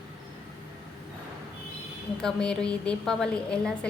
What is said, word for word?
ఇంకా మీరు ఈ దీపావళి ఎలా సెలబ్రేట్